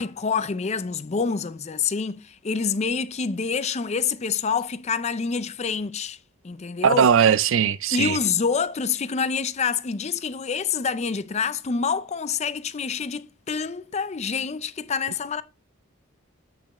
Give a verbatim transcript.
corre mesmo, os bons, vamos dizer assim, eles meio que deixam esse pessoal ficar na linha de frente, entendeu? Ah, não, é, sim, E sim. os outros ficam na linha de trás. E diz que esses da linha de trás, tu mal consegue te mexer de tanta gente que tá nessa maratona.